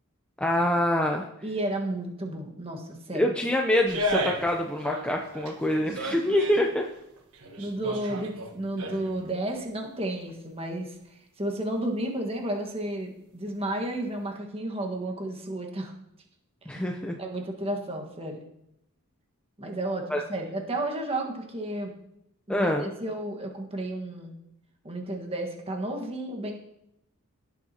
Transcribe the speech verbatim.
Ah, E era muito bom. Nossa, eu sério. tinha medo de ser Ok. atacado por um macaco com uma coisa dentro de mim. So kind No of lost do, track of thought. no Yeah. do D S não tem isso, mas se você não dormir, por exemplo, aí você desmaia e vem um macaquinho e rouba alguma coisa sua e tal. É muita tiração, sério. Mas é ótimo, Mas, sério. Até hoje eu jogo, porque no meu ah, D S eu, eu comprei um, um Nintendo D S que tá novinho, bem.